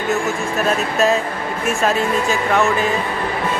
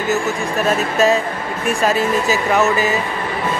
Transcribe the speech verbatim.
View कुछ इस तरह दिखता है। इतनी सारी नीचे क्राउड है।